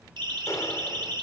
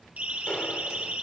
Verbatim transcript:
(no speech)